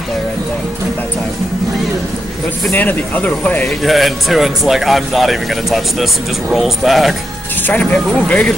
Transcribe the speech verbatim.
there right there at that time. Goes banana the other way. Yeah, and Tuin's like, I'm not even gonna touch this, and just rolls back. Just trying to pick. Ooh, very good